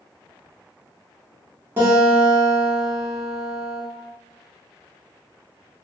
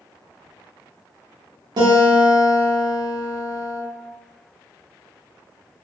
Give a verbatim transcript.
(no speech)